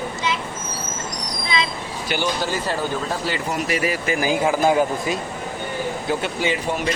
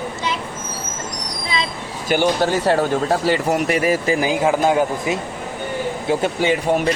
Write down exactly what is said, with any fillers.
ਚਲੋ ਉੱਧਰਲੀ ਸਾਈਡ ਹੋ ਜਾਓ ਬੇਟਾ, ਪਲੇਟਫਾਰਮ ਤੇ ਇਹਦੇ ਉੱਤੇ ਨਹੀਂ ਖੜਨਾ ਹੈਗਾ ਤੁਸੀਂ, ਕਿਉਂਕਿ ਪਲੇਟਫਾਰਮ